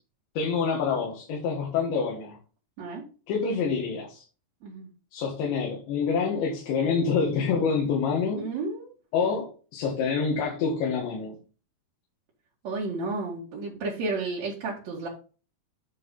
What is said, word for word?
Tengo una para vos. Esta es bastante buena. A ver. ¿Qué preferirías? Uh-huh. ¿Sostener un gran excremento de perro en tu mano uh-huh. o sostener un cactus con la mano? Uy, no. Prefiero el, el cactus. La...